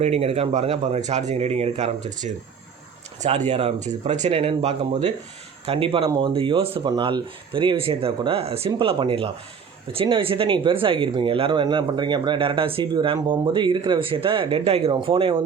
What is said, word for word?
Reading எடுக்கான்னு பாருங்கள். பாருங்கள் charging reading எடுக்க ஆரம்பிச்சிருச்சு, சார்ஜ் ஏற ஆரம்பிச்சிருச்சு. பிரச்சனை என்னென்னு பார்க்கும்போது கண்டிப்பாக நம்ம வந்து யோசித்து பண்ணால் பெரிய விஷயத்த கூட சிம்பிளாக பண்ணிடலாம். இப்போ சின்ன விஷயத்த நீங்கள் பெருசாகிருப்பீங்க. எல்லோரும் என்ன பண்ணுறீங்க அப்படின்னா டேரெக்டாக சிபியூ ரேம் போகும்போது இருக்கிற விஷயத்த டெட் ஆகிக்கிறோம். ஃபோனே வந்து